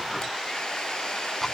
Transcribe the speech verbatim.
(no speech)